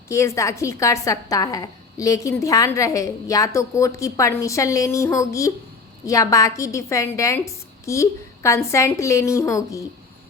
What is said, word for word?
Case दाखिल कर सकता है, लेकिन ध्यान रहे या तो कोर्ट की परमिशन लेनी होगी या बाकी डिफेंडेंट्स की कंसेंट लेनी होगी।